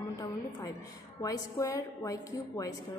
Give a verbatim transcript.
কমনটা only five, y square y cube y square